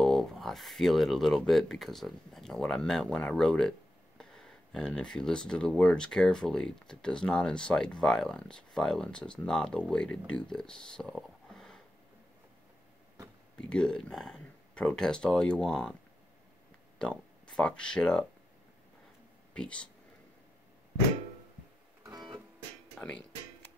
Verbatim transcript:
I feel it a little bit because I know what I meant when I wrote it. And if you listen to the words carefully, it does not incite violence. Violence is not the way to do this. So be good, man. Protest all you want. Don't fuck shit up. Peace. I mean...